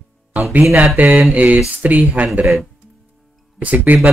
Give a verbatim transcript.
Ang B natin is three hundred. Is equivalent